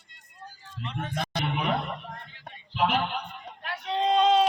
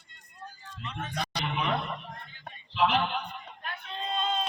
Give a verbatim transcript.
Selamat